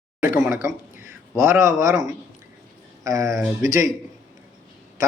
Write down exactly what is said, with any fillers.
வணக்கம் வணக்கம் வார வாரம் விஜய்